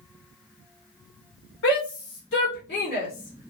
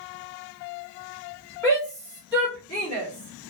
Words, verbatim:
Mister Penis.